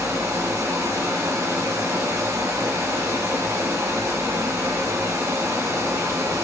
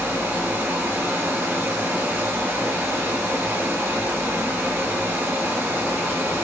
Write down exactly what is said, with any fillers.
(no speech)